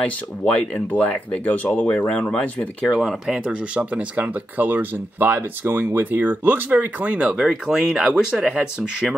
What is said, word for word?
nice white and black that goes all the way around. Reminds me of the Carolina Panthers or something. It's kind of the colors and vibe it's going with here. Looks very clean though, very clean. I wish that it had some shimmer